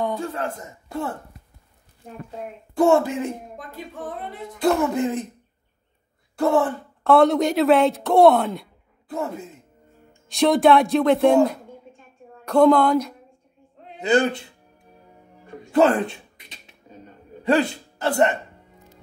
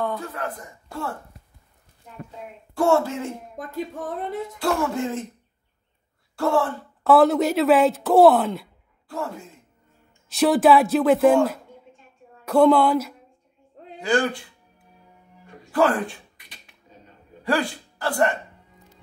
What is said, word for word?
two thousand. Come on. Go on, baby. Whack your paw on it. Come on, baby. Come on. All the way to red. Go on. Come on, baby. Show Dad you're with him. Come on. Hooch. Come on, Hooch. Hooch, outside.